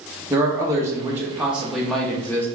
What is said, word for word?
There are others in which it possibly might exist.